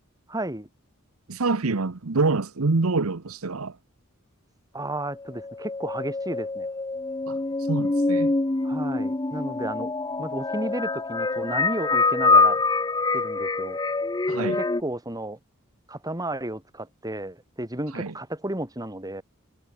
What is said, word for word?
はい。サーフィンはどうなんですか？運動量としては。あーえっとですね、結構激しいですね。あ、そうなんですね。はい。なので、あの、まず沖に出るときに、こう、波を受けながら出るんですよ。はい。で、結構、その、肩周りを使って、で、自分結構はい。肩こり持ちなので、